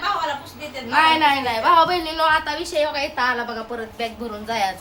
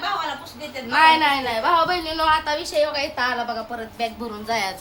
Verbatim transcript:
भावाला पुस देते. नाही नाही नाही भाऊ बहिणीनो आता विषय हो का इथं आला बघा परत बॅग भरून जायचं.